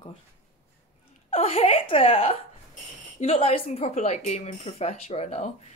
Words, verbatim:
God. I hate it! You look like some proper like gaming professional right now.